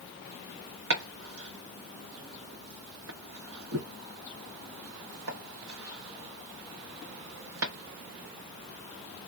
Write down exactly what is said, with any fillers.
(no speech)